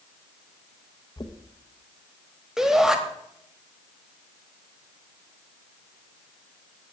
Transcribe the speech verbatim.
(no speech)